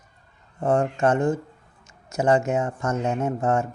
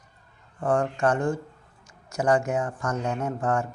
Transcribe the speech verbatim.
और कालू चला गया फल लेने बार